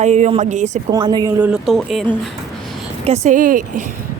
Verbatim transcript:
tayo yung mag-iisip kung ano yung lulutuin. Kasi